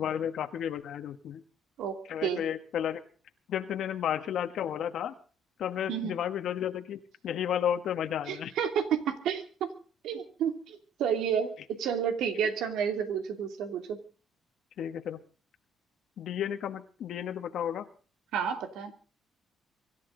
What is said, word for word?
बारे में काफी कुछ बताया था उसने। अ, ओके। तो एक पहला जब तूने मार्शल आर्ट का बोला था तब मैं हम्म। दिमाग में सोच रहा था कि यही वाला हो तो मजा आ जाए। सही है, चलो ठीक है। अच्छा, मेरे से पूछो, दूसरा पूछो। ठीक है चलो। डीएनए का मत डीएनए तो पता होगा। हाँ, पता है।